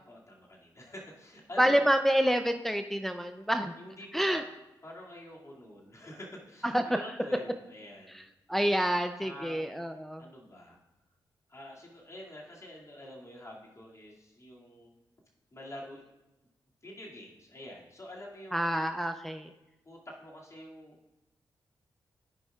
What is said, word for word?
Oo, tama ka din. Bale Ano mamaya eleven thirty naman ba? Hindi pa, parang ayoko nun. Siguro twelve, ayan. Ayan, sige, Um, oo. ano ba? Ah, sigu ayun nga kasi ano alam mo yung hobby ko is yung malaro video games, ayan. So alam mo yung Ah, okey. utak mo kasi yung